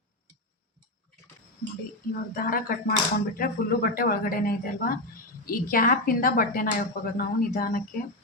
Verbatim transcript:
ನೋಡಿ ಇವಾಗ ದಾರ ಕಟ್ ಮಾಡ್ಕೊಂಡ್ಬಿಟ್ರೆ ಫುಲ್ಲು ಬಟ್ಟೆ ಒಳಗಡೆನೇ ಇದೆ ಅಲ್ವಾ. ಈ ಗ್ಯಾಪಿಂದ ಬಟ್ಟೆನ ಎಳ್ಕೋಬೇಕು ನಾವು ನಿಧಾನಕ್ಕೆ.